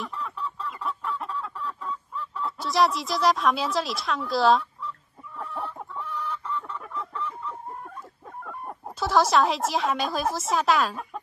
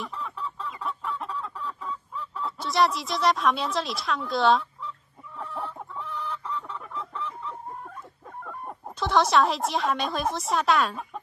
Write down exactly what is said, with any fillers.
猪叫鸡就在旁边这里唱歌。秃头小黑鸡还没恢复下蛋。